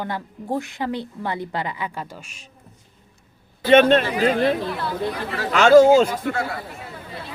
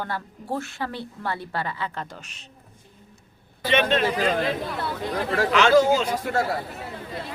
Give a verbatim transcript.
প্রণাম গোস্বামী মালিপাড়া একাদশ।